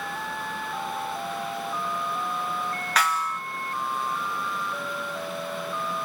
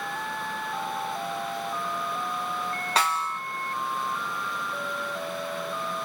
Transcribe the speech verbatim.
(no speech)